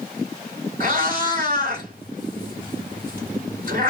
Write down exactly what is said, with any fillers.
Ah!